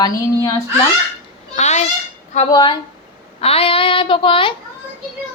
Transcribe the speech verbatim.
বানিয়ে নিয়ে আসলাম। আয় খাবো, আয় আয় আয় আয় বাবা আয়।